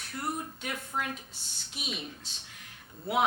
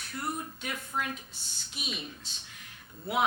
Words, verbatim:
two different schemes. One